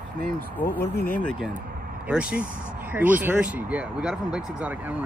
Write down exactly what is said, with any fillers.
Name's what? What did we name it again? It Hershey. Hershey. It was Hershey. Yeah, we got it from Blake's Exotic Emerald.